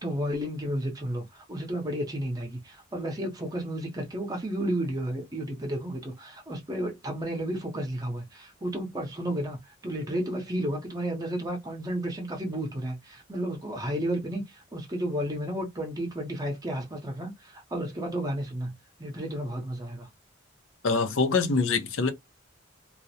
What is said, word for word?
तो वॉल्यूम की म्यूजिक सुन लो, उससे तुम्हें बड़ी अच्छी नींद आएगी। और वैसे ही आप फोकस म्यूजिक करके, वो काफी ब्यूटी वीडियो है यूट्यूब पे देखोगे तो, उस पे थंबनेल में भी फोकस लिखा हुआ है, वो तुम पर सुनोगे ना तो लिटरली तुम्हें फील होगा कि तुम्हारे अंदर से तुम्हारा कॉन्सेंट्रेशन काफी बूस्ट हो रहा है। मतलब उसको हाई लेवल पे नहीं, उसके जो वॉल्यूम है ना वो ट्वेंटी ट्वेंटी फाइव के आसपास रखना, और उसके बाद वो गाने सुनना, लिटरली तुम्हें बहुत मजा आएगा। फोकस म्यूजिक चलो।